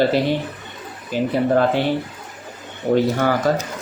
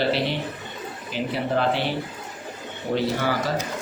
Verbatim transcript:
करते हैं, पेन के अंदर आते हैं और यहाँ आकर